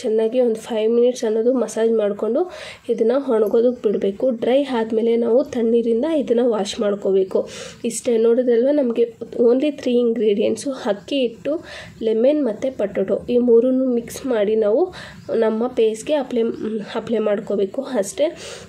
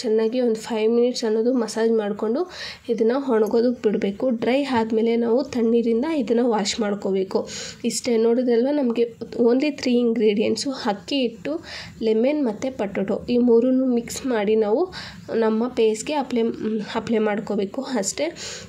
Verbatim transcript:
ಚೆನ್ನಾಗಿ ಒಂದು five minutes ಅನ್ನೋದು ಮಸಾಜ್ ಮಾಡಿಕೊಂಡು ಇದನ್ನು ಒಣಗೋದಕ್ಕೆ ಬಿಡಬೇಕು. ಡ್ರೈ ಆದಮೇಲೆ ನಾವು ತಣ್ಣೀರಿಂದ ಇದನ್ನು ವಾಶ್ ಮಾಡ್ಕೋಬೇಕು. ಇಷ್ಟೇ ನೋಡಿದ್ರಲ್ವ, ನಮಗೆ ಓನ್ಲಿ ತ್ರೀ ಇಂಗ್ರೀಡಿಯೆಂಟ್ಸು, ಅಕ್ಕಿ ಹಿಟ್ಟು, ಲೆಮನ್ ಮತ್ತು ಪೊಟೊಟೊ, ಈ ಮೂರನ್ನು ಮಿಕ್ಸ್ ಮಾಡಿ ನಾವು ನಮ್ಮ ಫೇಸ್ಗೆ ಅಪ್ಲೈ ಅಪ್ಲೈ ಮಾಡ್ಕೋಬೇಕು ಅಷ್ಟೇ.